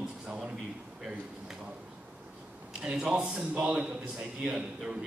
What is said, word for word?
because I want to be buried with my fathers. And it's all symbolic of this idea that there will be